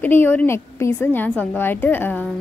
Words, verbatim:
പിന്നെ ഈ ഒരു നെക്ക് പീസ് ഞാൻ സ്വന്തമായിട്ട്